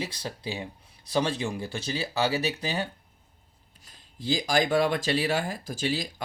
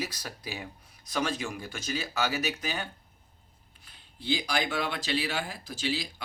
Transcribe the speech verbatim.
लिख सकते हैं, समझ गए होंगे। तो चलिए आगे देखते हैं। ये आई बराबर चल ही रहा है, तो चलिए